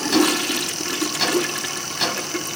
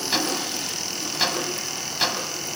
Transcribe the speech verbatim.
(no speech)